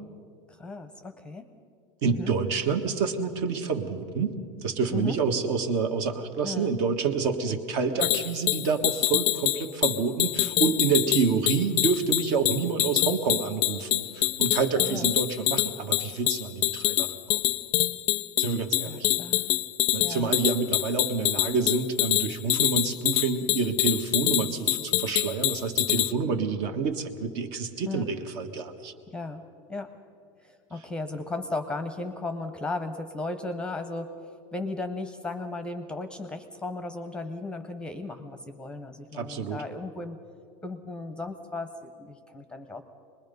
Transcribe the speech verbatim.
Krass, okay. In Mhm. Deutschland ist das natürlich verboten. Das dürfen wir nicht Mhm. aus aus äh, außer Acht lassen. In Mhm. Deutschland ist auch diese Kaltakquise, die darauf folgt, komplett verboten. Und in der Theorie dürfte mich ja auch niemand aus Hongkong anrufen und Kaltakquise in Ja. Deutschland machen. Aber wie willst du an die Betreiber rankommen? Sind wir ganz Ja, ehrlich. klar. Ne, Ja. zumal die ja mittlerweile auch in der Lage sind, ähm, durch Rufnummern-Spoofing ihre Telefonnummer zu zu verschleiern. Das heißt, die Telefonnummer, die dir da angezeigt wird, die existiert im Mhm. Regelfall gar nicht. Ja, ja. Okay, also du konntest da auch gar nicht hinkommen und klar, wenn es jetzt Leute, ne, also wenn die dann nicht, sagen wir mal, dem deutschen Rechtsraum oder so unterliegen, dann können die ja eh machen, was sie wollen. Also ich meine, wenn die Absolut. da irgendwo im irgend 'n sonst was ich kenne mich da nicht aus.